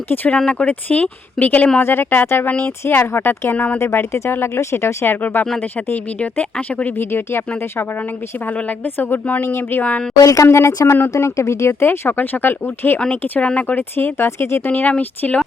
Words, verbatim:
কিছু রান্না করেছি, বিকেলে মজার একটা আচার বানিয়েছি। আর হঠাৎ কেন আমাদের বাড়িতে যাওয়া লাগলো সেটাও শেয়ার করবো আপনাদের সাথে এই ভিডিওতে। আশা করি ভিডিওটি আপনাদের সবার অনেক বেশি ভালো লাগবে। So good morning everyone, welcome জানাচ্ছি আমার নতুন একটা ভিডিওতে। সকাল সকাল উঠে অনেক কিছু রান্না করেছি। তো আজকে যেহেতু নিরামিষ ছিল,